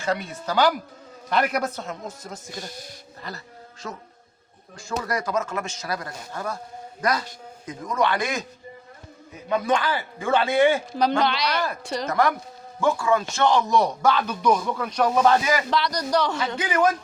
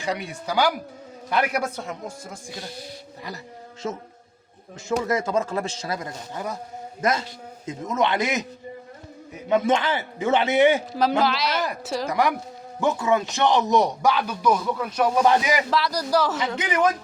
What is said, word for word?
خميس تمام. تعالى كده بس احنا بنقص بس كده. تعالى شغل الشغل جاي تبارك الله بالشنابر يا جدع. تعالى بقى ده اللي بيقولوا عليه ممنوعات، بيقولوا عليه ايه؟ ممنوعات. تمام. بكره ان شاء الله بعد الظهر، بكره ان شاء الله بعد ايه؟ بعد الظهر هتجيلي وانت